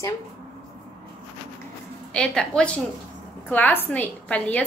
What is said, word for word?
Это очень классный, полезный